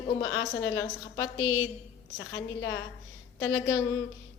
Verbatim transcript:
umaasa na lang sa kapatid, sa kanila. Talagang